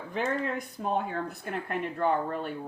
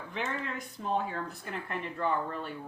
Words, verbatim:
Very, very small here. I'm just going to kind of draw a really